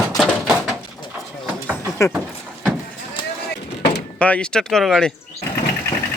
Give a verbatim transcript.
ভাই স্টার্ট করো গাড়ি।